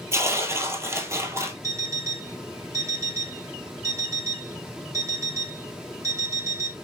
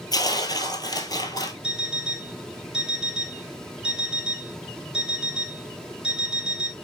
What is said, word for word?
(no speech)